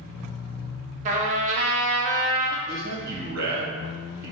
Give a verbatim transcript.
Isn't that you, Red?